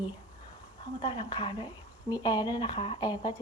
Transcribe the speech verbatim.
ห้องใต้หลังคาด้วยมีแอร์ด้วยนะคะแอร์ก็จะ